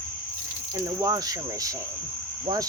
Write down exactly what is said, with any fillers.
in the washer machine. Wash